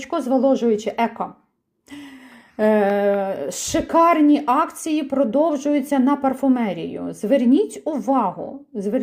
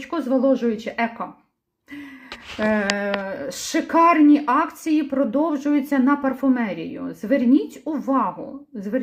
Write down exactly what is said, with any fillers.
Зволожуючи еко. Е, шикарні акції продовжуються на парфумерію. Зверніть увагу. Зверніть